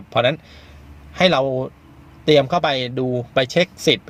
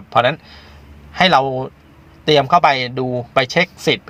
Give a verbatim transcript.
เพราะนั้นให้เราเตรียมเข้าไปดูไปเช็คสิทธิ์